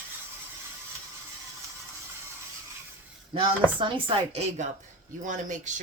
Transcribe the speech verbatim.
Now on the Sunnyside egg up, you want to make sure